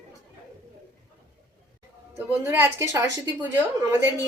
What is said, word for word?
তো বন্ধুরা, আজকে সরস্বতী পুজো আমাদের